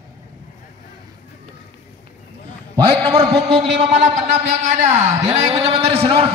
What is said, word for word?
Baik, nomor punggung lima malam enam yang ada. Dia naik mencoba dari seluruh